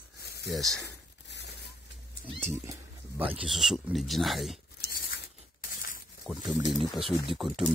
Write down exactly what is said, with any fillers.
Yes. Inti baki susu ni jina hai. Kontum di ni pasu di kontum